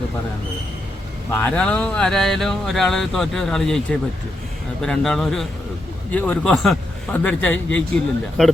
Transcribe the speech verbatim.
പറയാനുള്ളത് ആരാണോ ആരായാലും ഒരാൾ തോറ്റ് ഒരാൾ ജയിച്ചേ പറ്റൂ. ഇപ്പോൾ രണ്ടാളും ഒരു ഒരു പന്തടിച്ചാൽ ജയിക്കില്ലല്ലോ.